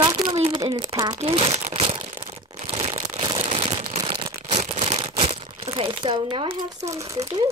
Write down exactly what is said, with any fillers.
not going to leave it in its package. Okay, so now I have some scissors.